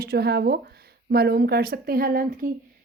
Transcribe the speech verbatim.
जो है वो मालूम कर सकते हैं लेंथ की।